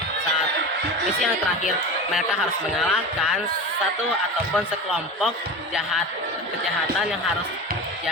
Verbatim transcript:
saat misi yang terakhir mereka harus mengalahkan satu ataupun sekelompok jahat kejahatan yang harus